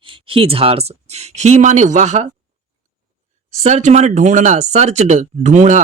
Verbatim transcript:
His horse. ही माने वह, search माने ढूंढना, सर्चड ढूंढा।